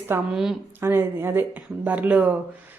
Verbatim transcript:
ఇస్తాము అనేది, అదే బర్రెలు